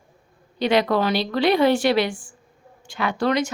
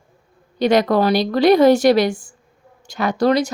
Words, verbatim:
এই দেখো অনেকগুলোই হয়েছে বেশ ছাতুরি